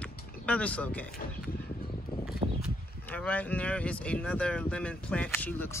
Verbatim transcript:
but it's okay. All right, and there is another lemon plant. She looks